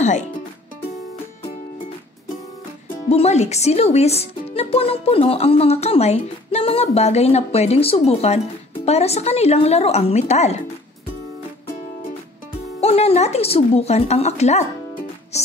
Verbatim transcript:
bahay. Bumalik si Luis na punong-puno ang mga kamay ng mga bagay na pwedeng subukan para sa kanilang laroang metal. Una nating subukan ang aklat.